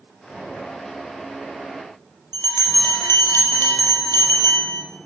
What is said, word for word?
(no speech)